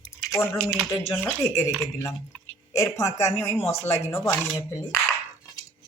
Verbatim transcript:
পনেরো মিনিটের জন্য ঢেকে রেখে দিলাম। এর ফাঁকে আমি ওই মশলাগুলো বানিয়ে ফেলি।